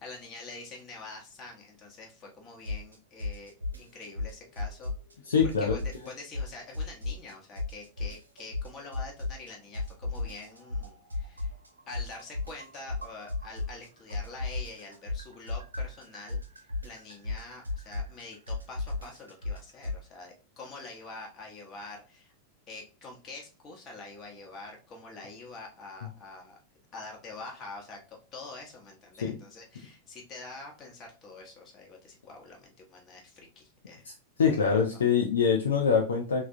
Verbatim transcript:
a la niña le dicen Nevada-san, entonces fue como bien eh, increíble ese caso. Sí, porque claro. vos, de, vos decís, o sea, es una niña, o sea, que, que, que cómo lo va a detonar, y la niña fue como bien, al darse cuenta, uh, al, al estudiarla a ella y al ver su blog personal, la niña, o sea, meditó paso a paso lo que iba a hacer, o sea, cómo la iba a llevar, eh, con qué excusa la iba a llevar, cómo la iba a, a, a dar de baja, o sea, todo eso, ¿me entendés? Sí. Entonces, sí te da a pensar todo eso, o sea, digo, te decís, wow, la mente humana es friki. Es, sí, claro, ¿no? Es que, y de hecho uno se da cuenta